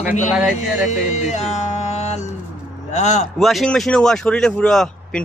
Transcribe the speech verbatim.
washing মেশিনে wash করিলে পুরো